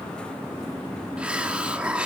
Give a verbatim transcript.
(no speech)